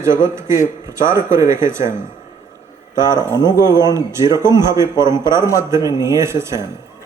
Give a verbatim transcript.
জগৎকে প্রচার করে রেখেছেন, তার অনুগগণ যেরকমভাবে পরম্পরার মাধ্যমে নিয়ে এসেছেন